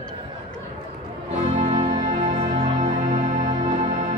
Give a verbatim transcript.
(no speech)